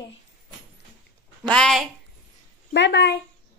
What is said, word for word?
Bye. Bye bye.